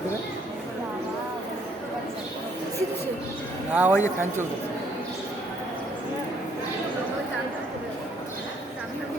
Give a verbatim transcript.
না ওই যে ফ্যান চলছে।